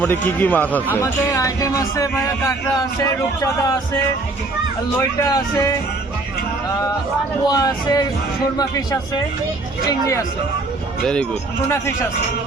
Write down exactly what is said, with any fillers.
কি কি মাছ আছে? আমাদের আইটেম আছে ভাইয়া, কাঁকড়া আছে, রূপচাঁদা আছে, লইটা আছে, পোয়া আছে, সুরমা ফিশ আছে, চিংড়ি আছে। Very good. টুনা ফিশ আছে।